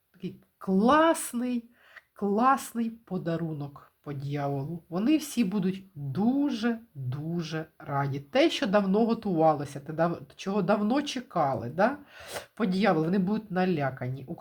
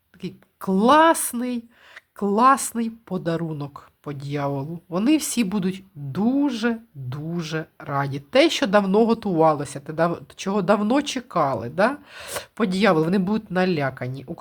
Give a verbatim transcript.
такий класний, класний подарунок по дьяволу. Вони всі будуть дуже-дуже раді. Те, що давно готувалося, те, чого давно чекали, да? По дьяволу, вони будуть налякані.